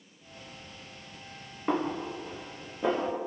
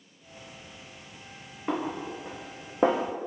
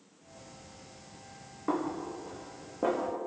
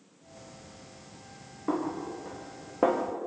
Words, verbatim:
(no speech)